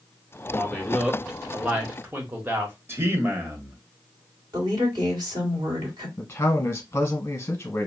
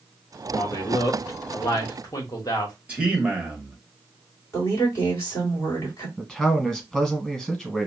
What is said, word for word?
While they looked, a light twinkled out. T-Man. The leader gave some word of... The town is pleasantly situated.